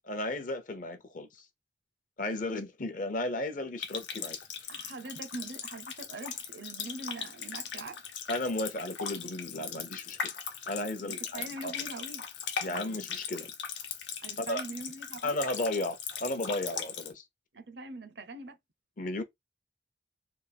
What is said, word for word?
انا عايز اقفل معاكم خالص. عايز الغي انا عايز الغي اشتراكي معاكم. حضرتك مد... حضرتك قريت البنود اللي معاك في العقد؟ انا موافق على كل البنود اللي ما عنديش مشكله. انا عايز الغي يا عم مش مشكله. انا انا هضيع انا بضيع بقى خلاص. هتدفعي من التغني بقى مليون